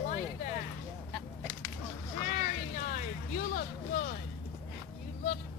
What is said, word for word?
Like that. Very nice. You look good. You look